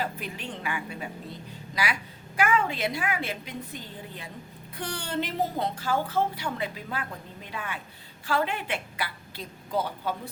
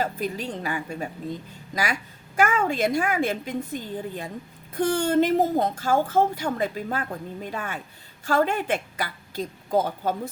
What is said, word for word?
ฟีลลิ่งนางเป็นแบบนี้นะเก้าเหรียญห้าเหรียญเป็นสี่เหรียญคือในมุมของเขาเขาทำอะไรไปมากกว่านี้ไม่ได้เขาได้แต่กักเก็บกอดความรู้